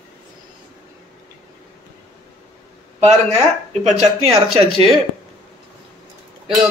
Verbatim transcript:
பாருங்க, இப்ப சட்னி அரைச்சாச்சு.